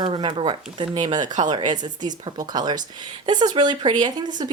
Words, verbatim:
remember what the name of the color is. It's these purple colors. This is really pretty. I think this would be